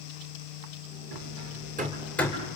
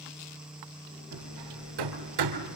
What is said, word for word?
(no speech)